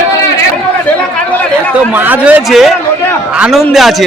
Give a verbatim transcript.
এত মাছ হয়েছে, আনন্দে আছে।